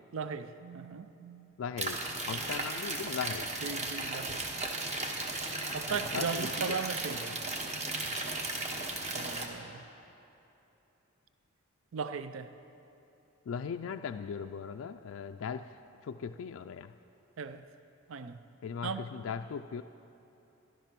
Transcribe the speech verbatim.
Lahey. Hı-hı. Lahey. Amsterdam değil değil mi? Lahey. Şey, şey, hatta kiralık falan da şey. Lahey'de. Lahey nereden biliyorum bu arada? Ee, Delft çok yakın ya oraya. Evet. Aynen. Benim arkadaşım Delft'te okuyor.